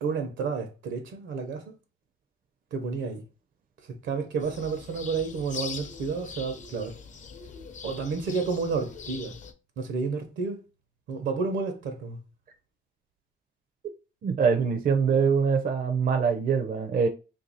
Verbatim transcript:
es una entrada estrecha a la casa, te ponía ahí. Entonces cada vez que pasa una persona por ahí, como no va a tener cuidado, se va a clavar. O también sería como una ortiga. ¿No sería una ortiga? Como para puro molestar nomás. La definición de una de esas malas hierbas. Eh,